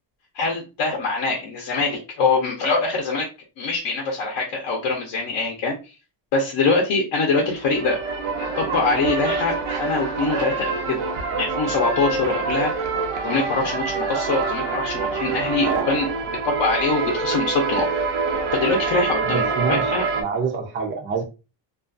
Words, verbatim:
هل ده معناه إن الزمالك هو م في الأول والآخر الزمالك مش بينافس على حاجة أو بيراميدز يعني أيًا كان، بس دلوقتي أنا دلوقتي الفريق ده اتطبّق عليه لائحة سَنة واتنين وتلاتة قبل كده، يعني ألفين وسبعتاشر وقبلها الزمالك ما راحش ماتش المقصة، الزمالك ما راحش ماتشين الأهلي، وكان بيتطبّق عليه وبيتخصم من ست نقط، فدلوقتي في لائحة قدّامنا، تمام. اللائحة أنا عايز أسأل حاجة، أنا عايز